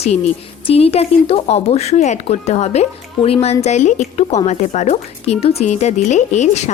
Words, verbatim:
চিনি। চিনিটা কিন্তু অবশ্যই অ্যাড করতে হবে, পরিমাণ চাইলে একটু কমাতে পারো, কিন্তু চিনিটা দিলে এর